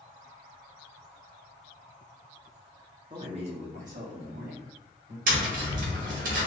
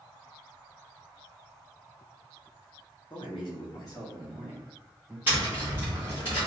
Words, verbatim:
Well, I raise it with myself in the morning.